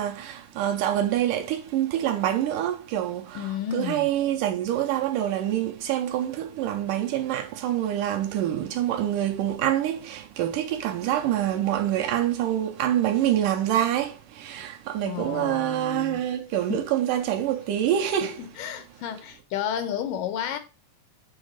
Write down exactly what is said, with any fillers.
uh, dạo gần đây lại thích thích làm bánh nữa, kiểu ừ. cứ hay rảnh rỗi ra bắt đầu là xem công thức làm bánh trên mạng, xong rồi làm thử cho mọi người cùng ăn ấy, kiểu thích cái cảm giác mà mọi người ăn xong ăn bánh mình làm ra ấy. Dạo này cũng uh, kiểu nữ công gia chánh một tí. Trời ơi, ngưỡng mộ quá.